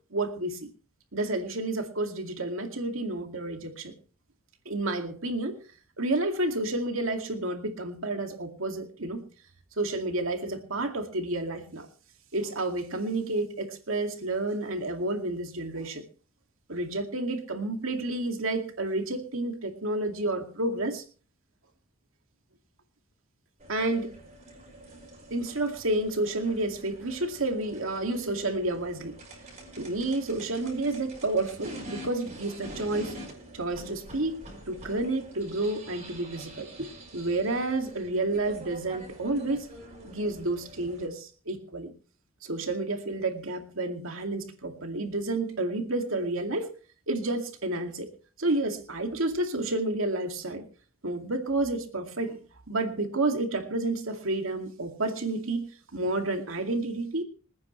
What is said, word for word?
what we see. The solution is, of course, digital maturity, not the rejection. In my opinion, real life and social media life should not be compared as opposite, you know. Social media life is a part of the real life now. It's how we communicate, express, learn, and evolve in this generation. Rejecting it completely is like uh, rejecting technology or progress. And instead of saying social media is fake, we should say we uh, use social media wisely. To me, social media is like powerful because it gives the choice, choice to speak, to connect, to grow, and to be visible. Whereas real life doesn't always gives those changes equally. Social media fill that gap when balanced properly. It doesn't uh, replace the real life; it just enhance it. So yes, I choose the social media lifestyle not because it's perfect, but because it represents the freedom, opportunity, modern identity